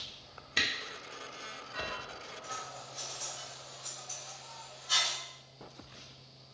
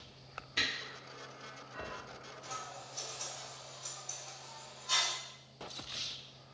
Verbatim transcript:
(no speech)